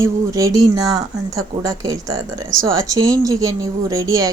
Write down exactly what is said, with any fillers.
ನೀವು ರೆಡಿನಾ ಅಂತ ಕೂಡ ಕೇಳ್ತಾ ಇದ್ದಾರೆ. ಸೊ ಆ ಚೇಂಜಿಗೆ ನೀವು ರೆಡಿ